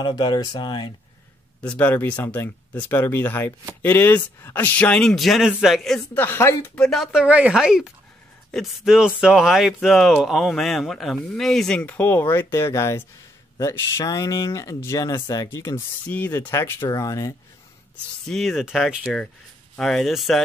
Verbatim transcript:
a better sign. This better be something. This better be the hype. It is a Shining Genesect. It's the hype, but not the right hype. It's still so hype, though. Oh, man. What an amazing pull right there, guys. That Shining Genesect. You can see the texture on it. See the texture. All right, this set